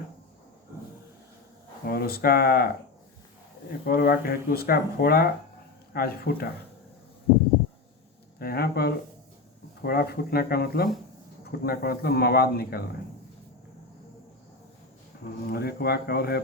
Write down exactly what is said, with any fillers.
और उसका एक और वाक्य है कि उसका फोड़ा आज फूटा। तो यहाँ पर फोड़ा फूटना का मतलब फूटना का मतलब मवाद निकलना। और एक वाक्य और है,